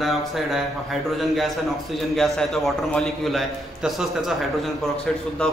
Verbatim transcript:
dioxide आहे, hydrogen gas आणि oxygen gas आहे, तर वॉटर मॉलिक्यूल आहे, तसंच त्याचा हायड्रोजन पेरॉक्साईड सुद्धा